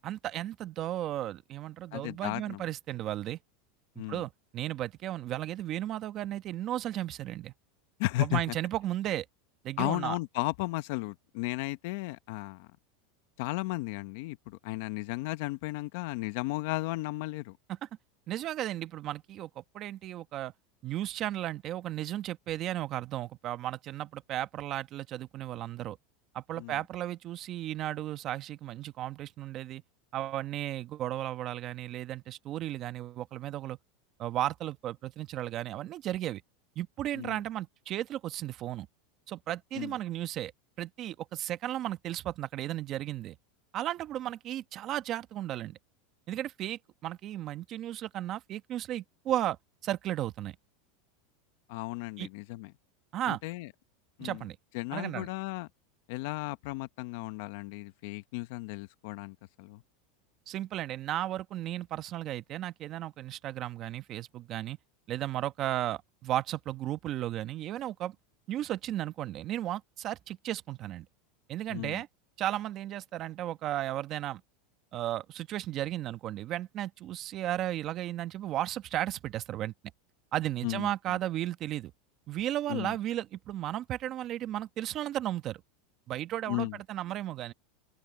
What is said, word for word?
అంత ఎంత దో ఏమంటారు అదే దౌర్భాగ్యమైన దారుణం. పరిస్థితి అండి వాళ్ళది. ఇప్పుడు హ్మ్. నేను బతికే ఉన్న అలాగైతే వేణుమాధవ్ గారినైతే ఎన్నో సార్లు చంపేసారండి. పాపం ఆయన చనిపోక ముందే దగ్గరగా ఉన్న అవునవును. పాపం అసలు నేనైతే ఆహ్, చాలామంది అండి ఇప్పుడు ఆయన నిజంగా చనిపోయినంక నిజమో కాదో అని నమ్మలేరు. నిజమే కదండీ! ఇప్పుడు మనకి ఒకప్పుడేంటి ఒక న్యూస్ ఛానెల్ అంటే ఒక నిజం చెప్పేది అని ఒక అర్థం. ఒక ప మన చిన్నప్పుడు పేపర్‌లో ఆటిల్లో చదువుకునే వాళ్ళందరూ. అప్పట్లో హ్మ్. పేపర్‌లవి చూసి ఈనాడు, సాక్షికి మంచి కాంపిటీషన్ ఉండేది. అవన్నీ గొడవలు అవ్వడాలు గాని, లేదంటే స్టోరీలు గాని, ఒకళ్ళ మీద ఒకళ్ళు ఆహ్, వార్తలు ప్ర ప్రచురించడాలు గాని అవన్నీ జరిగేవి. ఇప్పుడేంట్రా హ్మ్. అంటే మన చేతిలోకొచ్చేసింది ఫోను. సో, ప్రతీదీ హ్మ్. మనకు న్యూసే. ప్రతి ఒక సెకన్‌లో మనకు తెలిసిపోతుంది అక్కడ ఏదైనా జరిగింది. అలాంటప్పుడు మనకి చాలా జాగ్రత్తగా ఉండాలండి. ఎందుకంటే ఫేక్ మనకి మంచి న్యూస్‌ల కన్నా ఫేక్ న్యూస్‌లే ఎక్కువ సర్క్యులేట్ అవుతున్నాయి. అవునండి. ఈ నిజమే. ఆ! అంటే హ్మ్. చెప్పండి. జనాలు అడగండి. అడగండి. గూడా ఎలా అప్రమత్తంగా ఉండాలండి? ఇది ఫేక్ న్యూస్ అని దెలుసుకోవడానికసలు? సింపుల్ అండి. నా వరకు నేను పర్సనల్‌గా అయితే నాకేదైనా ఒక ఇన్‌స్టాగ్రామ్ గాని, ఫేస్‌బుక్ గాని, లేదా మరొక వాట్సాప్‌లో గ్రూపుల్లో గాని ఏవైనా ఒక న్యూస్ వచ్చిందనుకోండి. నేను ఒక్కసారి చెక్ చేసుకుంటానండి. ఎందుకంటే హ్మ్. చాలామంది ఏం చేస్తారంటే ఒక ఎవరిదైనా ఆహ్, సిట్యుయేషన్ జరిగిందనుకోండి. వెంటనే అది చూసి అరే! ఇలాగ అయిందని చెప్పి వాట్సాప్ స్టేటస్ పెట్టేస్తారు వెంటనే. అది హ్మ్. నిజమా? హ్మ్. కాదా? వీళ్ళు తెలీదు. వీళ్ళ వల్ల హ్మ్. వీళ్ళు ఇప్పుడు మనం పెట్టడం వల్ల ఏంటి మనకు తెలిసినోళ్ళందరూ నమ్ముతారు. బయటోడు ఎవడో హ్మ్. పెడితే నమ్మరేమో గాని